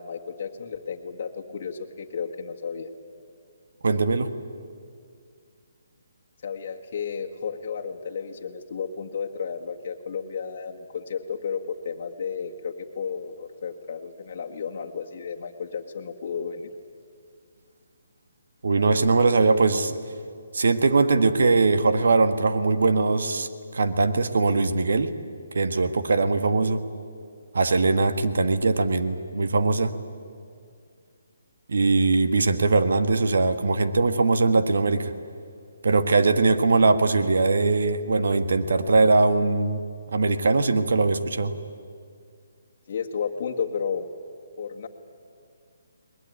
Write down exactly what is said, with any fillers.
A Michael Jackson le tengo un dato curioso que creo que no sabía. Cuéntemelo. Sabía que Jorge Barón Televisión estuvo a punto de traerlo aquí a Colombia a un concierto, pero por temas de, creo que por retrasos en el avión o algo así de Michael Jackson no pudo venir. Uy, no, ese no me lo sabía, pues sí tengo entendido que Jorge Barón trajo muy buenos cantantes como Luis Miguel, que en su época era muy famoso, a Selena Quintanilla también muy famosa, y Vicente Fernández, o sea, como gente muy famosa en Latinoamérica, pero que haya tenido como la posibilidad de, bueno, de intentar traer a un americano, si nunca lo había escuchado. Sí, estuvo a punto, pero por nada.